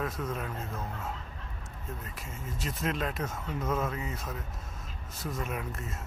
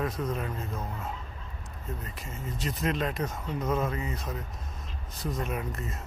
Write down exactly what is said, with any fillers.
Switzerland की गाँव में। ये देखें, ये जितनी लाइटें हमें नज़र आ रही हैं ये सारे स्विट्जरलैंड की